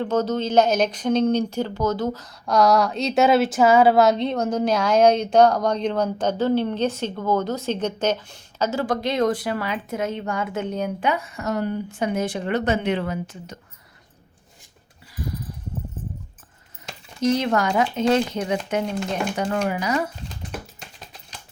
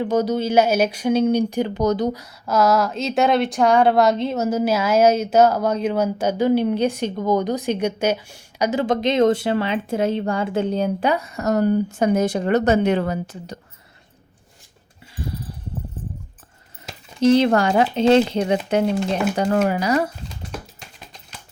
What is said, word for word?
ಇರ್ಬೋದು, ಇಲ್ಲ ಎಲೆಕ್ಷನಿಗೆ ನಿಂತಿರ್ಬೋದು. ಈ ಥರ ವಿಚಾರವಾಗಿ ಒಂದು ನ್ಯಾಯಯುತವಾಗಿರುವಂಥದ್ದು ನಿಮಗೆ ಸಿಗ್ಬೋದು, ಸಿಗುತ್ತೆ. ಅದ್ರ ಬಗ್ಗೆ ಯೋಚನೆ ಮಾಡ್ತೀರಾ ಈ ವಾರದಲ್ಲಿ ಅಂತ ಸಂದೇಶಗಳು ಬಂದಿರುವಂಥದ್ದು. ಈ ವಾರ ಹೇಗಿರುತ್ತೆ ನಿಮಗೆ ಅಂತ ನೋಡೋಣ.